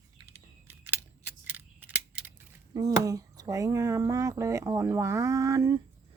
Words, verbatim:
นี่สวยงามมากเลยอ่อนหวาน